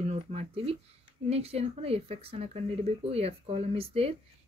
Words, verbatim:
Note ಮಾಡ್ತೀವಿ. Next ಏನಪ್ಪ ಅಂದರೆ F ಎಕ್ಸನ್ನು ಕಂಡುಹಿಡಬೇಕು. F column is there,